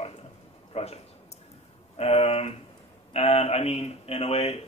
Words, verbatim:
project. Um, and I mean, in a way,